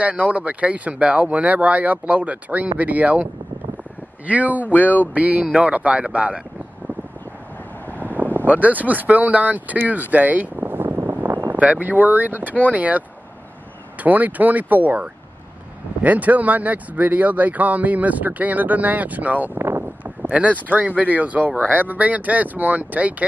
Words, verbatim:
that notification bell whenever I upload a train video, you will be notified about it. But this was filmed on Tuesday, February the twentieth, twenty twenty-four. Until my next video, they call me Mister Canada National. And this train video is over. Have a fantastic one. Take care.